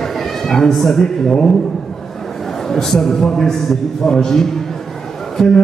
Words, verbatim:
عن صديق العمر الأستاذ الفاضل سيدي الفرجي. كما